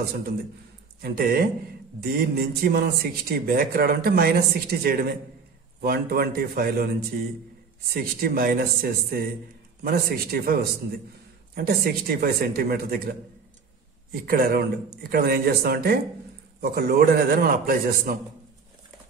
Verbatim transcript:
ఉంటుంది అంటే దీని నుంచి మనం సిక్స్టీ బ్యాక్ రావడం అంటే మైనస్ సిక్స్టీ చేయడమే. వన్ ట్వంటీ ఫైవ్లో నుంచి సిక్స్టీ మైనస్ చేస్తే మన సిక్స్టీ ఫైవ్ వస్తుంది. అంటే సిక్స్టీ ఫైవ్ సెంటీమీటర్ దగ్గర ఇక్కడ అరౌండ్ ఇక్కడ మనం ఏం చేస్తామంటే ఒక లోడ్ అనేది మనం అప్లై చేస్తున్నాం.